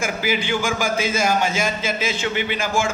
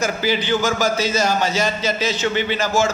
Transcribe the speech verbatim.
પેઢીઓ બરબાદ થઈ જાય. આમાં જ્યાં ત્યાં ટેસ્યુ બીબીના બોર્ડ